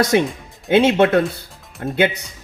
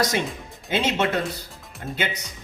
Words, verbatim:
pressing any buttons and gets